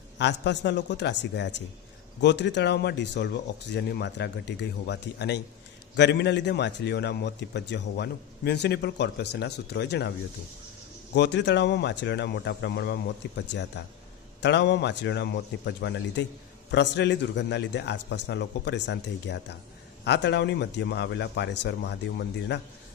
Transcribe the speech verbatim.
આસપાસના લોકો ત્રાસી ગયા છે। ગોત્રી તળાવમાં ડિસોલ્વ ઓક્સિજનની માત્રા ઘટી ગઈ હોવાથી અને ગરમીના લીધે માછલીઓના મોત નિપજ્યા હોવાનું મ્યુનિસિપલ કોર્પોરેશનના સૂત્રોએ જણાવ્યું હતું। ગોત્રી તળાવમાં માછલીઓના મોટા પ્રમાણમાં મોત નિપજ્યા હતા। તળાવમાં માછલીઓના મોત નિપજવાના લીધે પ્રસરેલી દુર્ગંધના લીધે આસપાસના લોકો પરેશાન થઈ ગયા હતા। આ તળાવની મધ્યમાં આવેલા પારેશ્વર મહાદેવ મંદિરના